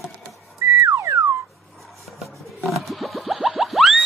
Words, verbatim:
(no speech)